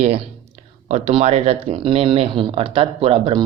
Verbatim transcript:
है और तुम्हारे रथ में मैं हूँ, अर्थात पूरा ब्रह्मांड।